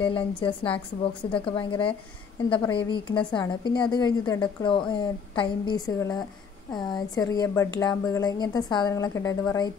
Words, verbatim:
Lunch snacks box ഇതൊക്കെ ഭയങ്കര എന്താ പറയുക വീക്ക്നെസ്സാണ്. പിന്നെ അത് കഴിഞ്ഞിട്ടുണ്ട് ക്ലോ ടൈം പീസുകൾ, ചെറിയ ബഡ് ലാമ്പുകൾ, ഇങ്ങനത്തെ സാധനങ്ങളൊക്കെ ഉണ്ടായിരുന്നു. വെറൈറ്റി